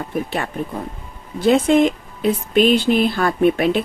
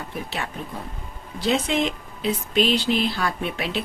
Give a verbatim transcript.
फिर कैप्रिकॉर्न। जैसे इस पेज ने हाथ में पेंटिकल